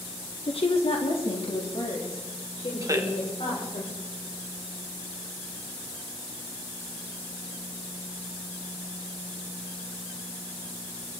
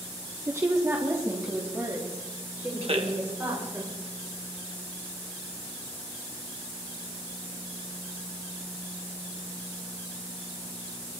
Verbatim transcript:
But she was not listening to his words. She was reading his thoughts.